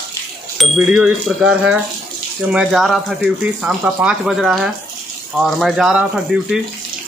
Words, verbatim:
तो वीडियो इस प्रकार है कि मैं जा रहा था ड्यूटी, शाम का पाँच बज रहा है और मैं जा रहा था ड्यूटी।